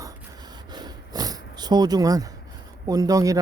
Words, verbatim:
소중한 운동이라